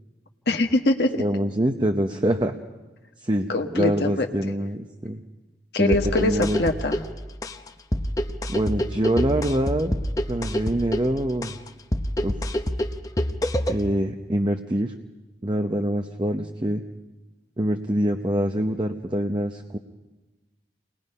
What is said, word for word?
Seamos sinceros, o sea, sí, la verdad es que Completamente. no, sí, ¿Qué sí le harías con esa tengo. plata? Bueno, yo la verdad, con ese dinero, uf, eh, invertir, la verdad lo más probable es que invertiría para asegurar por ahí unas